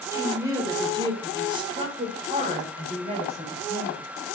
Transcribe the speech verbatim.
He knew that the Duke was struck with horror as he read it to the king.